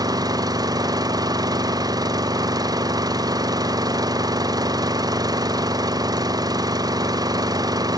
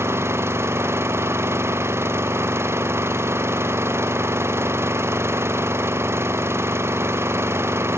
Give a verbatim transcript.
(no speech)